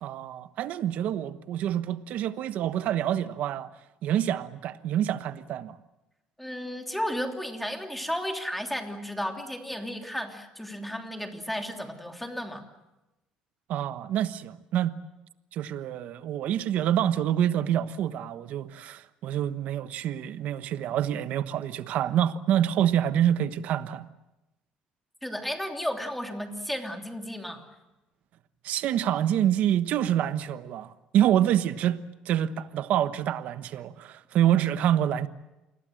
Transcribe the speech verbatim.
哦，哎，那你觉得我不就是不这些规则我不太了解的话，影响感影响看比赛吗？嗯，其实我觉得不影响，因为你稍微查一下你就知道，并且你也可以看，就是他们那个比赛是怎么得分的嘛。啊，那行，那就是我一直觉得棒球的规则比较复杂，我就我就没有去没有去了解，也没有考虑去看。那那后续还真是可以去看看。是的，哎，那你有看过什么现场竞技吗？现场竞技就是篮球了，因为我自己只就是打的话，我只打篮球，所以我只看过篮。